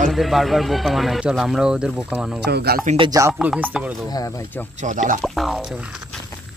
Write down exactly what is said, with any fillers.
আমাদের বারবার বোকা বানায়, চল আমরা ওদের বোকা বানাবো। গার্লফ্রেন্ডের যা পুরো ভেস্তে করে দেবো। হ্যাঁ ভাই চল, চ দাঁড়া চল।